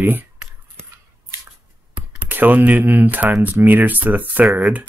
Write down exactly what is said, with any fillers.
kilonewton times meters to the third